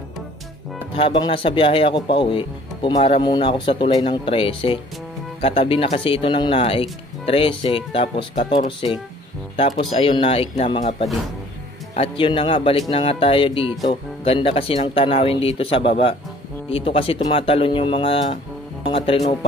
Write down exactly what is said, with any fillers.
Habang nasa biyahe ako pa uwi, pumara muna ako sa tulay ng trese. Katabi na kasi ito ng Naik, trese, tapos fourteen, tapos ayun Naik na mga padi. At yun na nga, balik na nga tayo dito. Ganda kasi ng tanawin dito sa baba. Dito kasi tumatalon yung mga mga treno